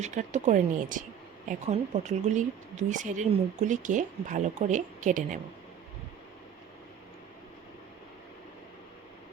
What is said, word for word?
পরিষ্কার তো করে নিয়েছি। এখন পটলগুলি দুই সাইডের মুখগুলিকে ভালো করে কেটে নেব।